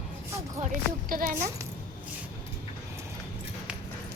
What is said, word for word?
ঘরে ঢুকতে দেয় না।